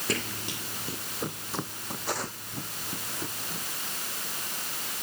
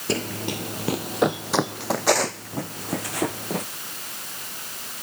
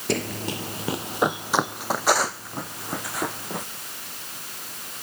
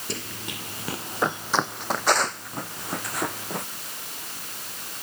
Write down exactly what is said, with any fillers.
(no speech)